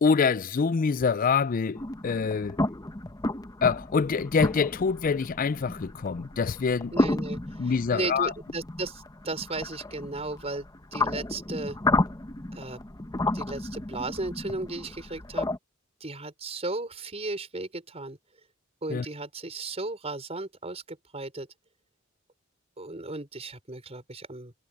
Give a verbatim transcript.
oder so miserabel, äh äh, und der der der Tod wäre nicht einfach gekommen. Das wäre Ne, ne. Ne, du, miserabel. das das das weiß ich genau, weil die letzte äh, die letzte Blasenentzündung, die ich gekriegt habe, die hat so viehisch wehgetan und Ja. die hat sich so rasant ausgebreitet. Und und ich habe mir, glaube ich, am